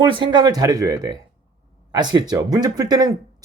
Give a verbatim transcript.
생각을 잘해줘야 돼. 아시겠죠? 문제 풀 때는